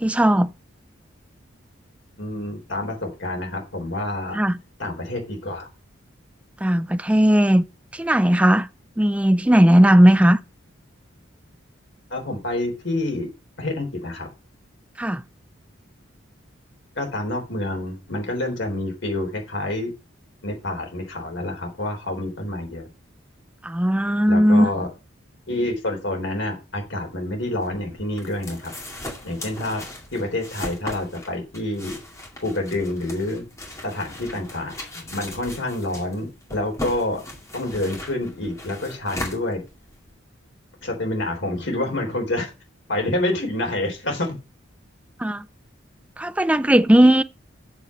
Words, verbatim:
ที่ชอบอืมตามประสบการณ์นะครับผมว่าค่ะต่างประเทศดีกว่าต่างประเทศที่ไหนคะมีที่ไหนแนะนำไหมคะแล้วผมไปที่ประเทศอังกฤษนะครับค่ะก็ตามนอกเมืองมันก็เริ่มจะมีฟิลคล้ายๆในป่าในเขาแล้วล่ะครับเพราะว่าเขามีต้นไม้เยอะอ่าแล้วก็ที่โซนๆนั้นอ่ะอากาศมันไม่ได้ร้อนอย่างที่นี่ด้วยนะครับอย่างเช่นถ้าที่ประเทศไทยถ้าเราจะไปที่ภูกระดึงหรือสถานที่ต่างๆมันค่อนข้างร้อนแล้วก็ต้องเดินขึ้นอีกแล้วก็ชันด้วย สเตมินาผมคิดว่ามันคงจะไปได้ไม่ถึงไหนครับอ่าถ้าเป็นอังกฤษนี่